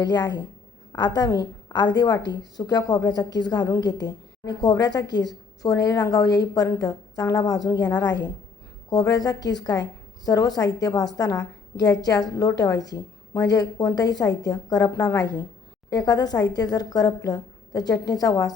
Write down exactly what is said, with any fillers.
आहे. आता मी अर्धी वाटी सुक्या खोबऱ्याचा किस घालून घेते आणि खोबऱ्याचा किस सोनेरी रंगावर येईपर्यंत चांगला भाजून घेणार आहे. खोबऱ्याचा किस काय सर्व साहित्य भाजताना गॅसची आच लो ठेवायची, म्हणजे कोणतंही साहित्य करपणार नाही. एखादं साहित्य जर करपलं तर चटणीचा वास